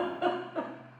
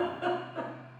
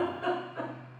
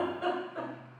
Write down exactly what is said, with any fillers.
(no speech)